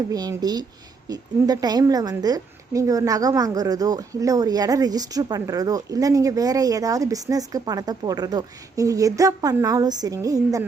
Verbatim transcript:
வேண்டி இந்த டைமில் வந்து நீங்கள் ஒரு நகை வாங்குறதோ இல்லை ஒரு இடம் ரெஜிஸ்டர் பண்ணுறதோ இல்லை நீங்கள் வேறு ஏதாவது பிஸ்னஸ்க்கு பணத்தை போடுறதோ நீங்கள் எதை பண்ணாலும் சரிங்க இந்த